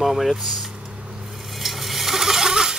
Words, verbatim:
moment. It's